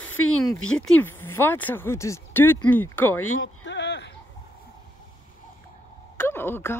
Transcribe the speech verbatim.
Fien weet nie wat so goed is dit nie, Kai. Kom, Olga.